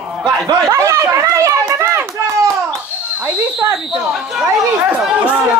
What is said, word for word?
Vai, vai! Vai, vai, vai, vai! Hai visto arbitro? L'hai visto?